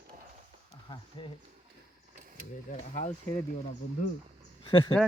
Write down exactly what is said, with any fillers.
হাল ছেড়ে দিও না বন্ধু।